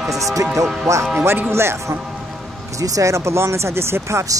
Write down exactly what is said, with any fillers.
Because I spit dope. Wow. And why do you laugh, huh? Because you say I don't belong inside this hip-hop shit?